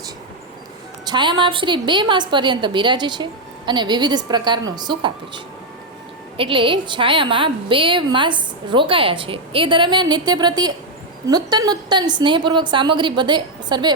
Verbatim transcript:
છે. છાયામાં આપ શ્રી બે માસ પર્યંત બિરાજે છે અને વિવિધ પ્રકારનું સુખ આપે છે. એટલે છાયામાં બે માસ રોકાયા છે એ દરમિયાન નિત્ય પ્રતિ નૂતન નૂતન સ્નેહપૂર્વક સામગ્રી બધે સર્વે